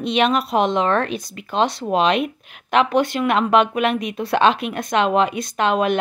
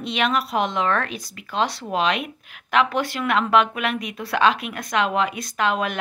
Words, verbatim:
iya nga color, it's because white. Tapos yung naambag ko lang dito sa aking asawa is towel